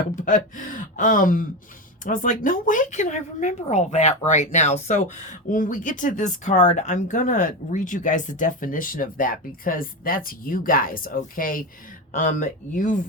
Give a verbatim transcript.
But um, I was like, no way can I remember all that right now. So when we get to this card, I'm going to read you guys the definition of that because that's you guys, okay? Um, you've